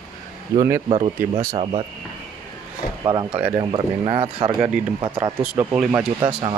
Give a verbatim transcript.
Unit baru tiba sahabat. Barangkali ada yang berminat, harga di empat ratus dua puluh lima juta sangat